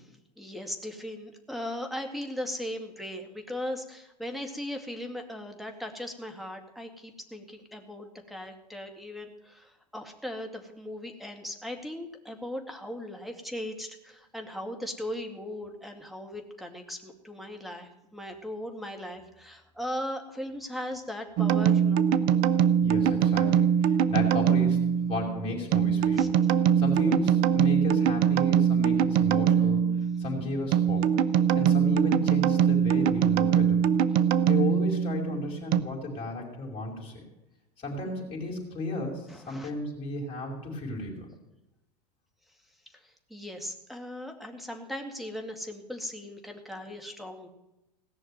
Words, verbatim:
Yes, Tiffin. Uh, I feel the same way because when I see a film uh, that touches my heart, I keep thinking about the character even after the f- movie ends. I think about how life changed and how the story moved and how it connects m- to my life, my to own my life. Uh, films has that power, you know. Yes, exactly. That power is what makes movies special. Some films make us happy, some make us emotional, some give us hope, and some even change the way we look at the world. I always try to understand what the director want to say. Sometimes it is clear, sometimes we have to feel deeper. Yes, uh, and sometimes even a simple scene can carry a strong